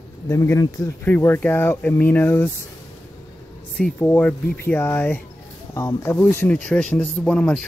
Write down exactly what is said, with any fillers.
Then we get into the pre-workout, aminos, C four, B P I, um, Evolution Nutrition. This is one of my